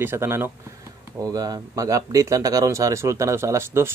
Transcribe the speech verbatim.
sa tanan no. O uh, mag-update lang ta karon sa resulta nato sa alas dos.